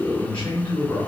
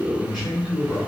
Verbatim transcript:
Chain to the bra.